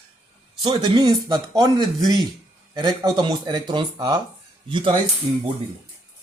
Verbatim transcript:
So it means that only three outermost electrons are utilized in body.